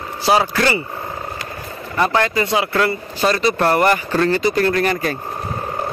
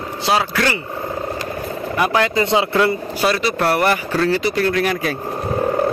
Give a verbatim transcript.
sorgreng. Apa itu sorgreng? Sor itu bawah, greng itu piring-piringan, geng.